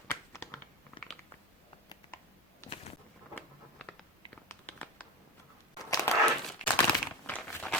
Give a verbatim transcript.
(no speech)